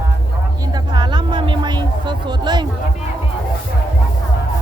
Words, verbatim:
อินทผลัมมาใหม่ๆสดๆเลย